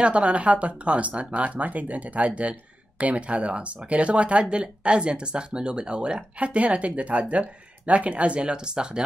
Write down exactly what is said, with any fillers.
هنا طبعا انا حاطه كونستانت، معناته ما تقدر انت تعدل قيمه هذا العنصر. اوكي، لو تبغى تعدل ازين تستخدم اللوب الاولى، حتى هنا تقدر تعدل، لكن ازين لو تستخدم